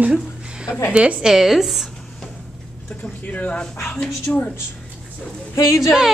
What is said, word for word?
Okay. This is the computer lab. Oh, there's George. Hey, George. Hey.